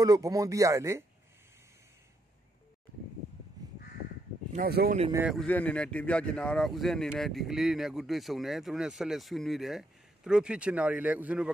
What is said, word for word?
လို့ဘုံဘုံတီးရတယ်လေနောက်ဆုံးအနေနဲ့ဦးဇင်းအနေနဲ့တင်ပြချင်တာကတော့ဦးဇင်းအနေနဲ့ဒီကလေးတွေနဲ့အခုတွေ့ဆုံတယ်သူတို့နဲ့ဆက်လက်ဆွေးနွေးတယ်သူတို့ဖြစ်ချင်တာတွေလည်းဦးဇင်းတို့